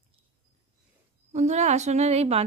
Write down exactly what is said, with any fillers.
বন্ধুরা আসনের এই